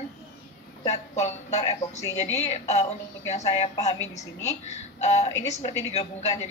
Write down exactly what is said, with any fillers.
cat coulter epoxy. Jadi uh, untuk yang saya pahami di sini, uh, ini seperti digabungkan. Jadi